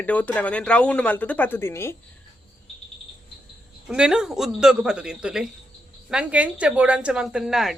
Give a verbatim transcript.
ಓದ್ತು ಒಂದೇನು ರೌಂಡ್ ಮಲ್ತದ್ದು ಪತ್ತದೀನಿ ಒಂದೇನು ಉದ್ದೋಗು ಪತ್ತದಿ ತುಲೆ ನಂಗೆ ಎಂಚ ಬೋರ್ಡ್ ಅಂಚ ಮಲ್ತಂಡ